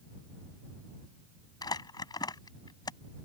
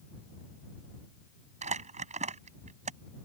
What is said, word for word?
(no speech)